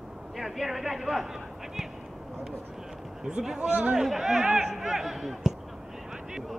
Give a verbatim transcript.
Первый, играть его! Ну забивай!